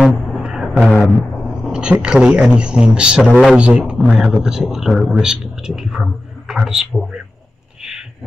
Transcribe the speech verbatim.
Um, particularly anything cellulosic may have a particular risk, particularly from Cladosporium.